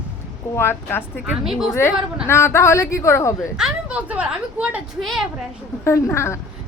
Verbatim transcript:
কুয়ার কাছ থেকে ঘুরে না তাহলে কি করে হবে? আমি বলতে পারি আমি কুয়াটা ছুঁয়ে পরে আসব না